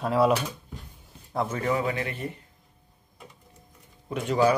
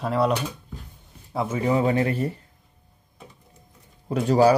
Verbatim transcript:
खाने वाला हूँ। आप वीडियो में बने रहिए। पूरा जुगाड़